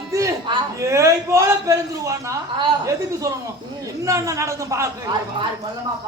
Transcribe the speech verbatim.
ஏய் போல பெருந்துருவானா எதுக்கு சொல்லணும்? என்ன நடக்கும் பாரு.